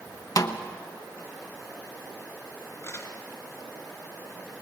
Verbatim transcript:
(no speech)